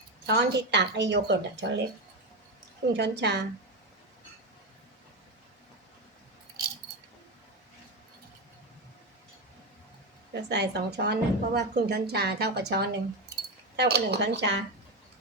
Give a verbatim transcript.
ช้อนที่ตักไอโยเกิร์ตอะช้อนเล็กครึ่งช้อนชาจะใส่สองช้อนนะเพราะว่าครึ่งช้อนชาเท่ากับช้อนหนึ่งเท่ากับหนึ่งช้อนชา